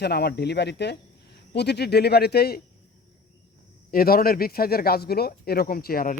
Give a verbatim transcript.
আমার ডেলিভারিতে প্রতিটি ডেলিভারিতেই এ ধরনের বিগ সাইজের গাছগুলো এরকম চেহারা।